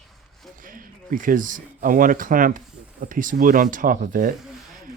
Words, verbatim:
because I want to clamp a piece of wood on top of it.